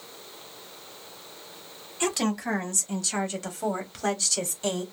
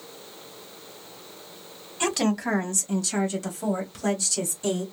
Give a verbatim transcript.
Captain Kearns, in charge of the fort, pledged his eight